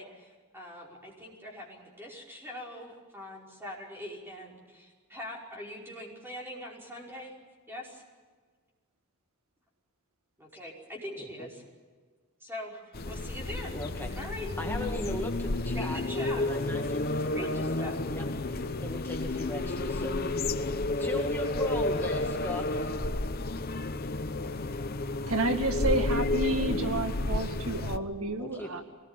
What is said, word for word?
Um, I think they're having the disc show on Saturday, and Pat, are you doing planning on Sunday? Yes? Okay, I think she is. So we'll see you there. Okay. All right. I haven't even looked at the chat. The chat. Can I just say happy July fourth to all of you? Uh,